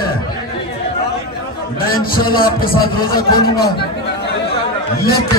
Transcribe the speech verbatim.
मैं इंशाल्लाह आपके साथ रोजा खोलूंगा, लेकिन